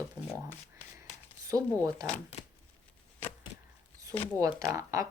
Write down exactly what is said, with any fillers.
допомога. Субота. Субота.